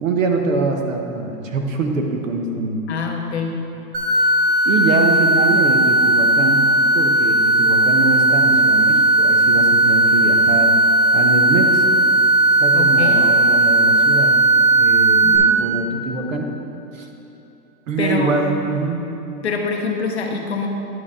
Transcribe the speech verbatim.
Un día no te va a bastar Chapultepec, honestamente. Ah, okey. Y ya al final, eh, Teotihuacán, porque Teotihuacán no está en la Ciudad de México, ahí sí vas a tener que viajar al Edomex. Está como Okey. a una hora de la ciudad, eh, Ujú. del pueblo de Teotihuacán. Mm, Pero igual ujú. pero, por ejemplo, o sea, y cómo